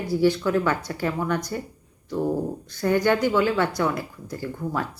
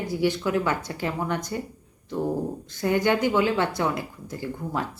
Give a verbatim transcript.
জিজ্ঞেস করে বাচ্চা কেমন আছে, তো শেহজাদি বলে বাচ্চা অনেকক্ষণ থেকে ঘুমাচ্ছে।